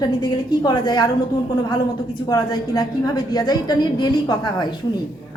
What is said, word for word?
নিতে গেলে কি করা যায়, আরও নতুন কোনো ভালো মতো কিছু করা যায় কিনা, কিভাবে দেওয়া যায়, এটা নিয়ে ডেলি কথা হয় শুনি।